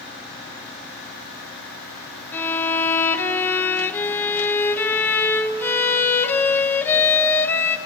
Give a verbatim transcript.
(no speech)